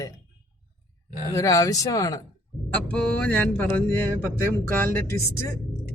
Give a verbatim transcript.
അതൊരാവശ്യമാണ്. അപ്പോൾ ഞാൻ പറഞ്ഞ് പത്തേ മുക്കാലിൻ്റെ ട്വിസ്റ്റ്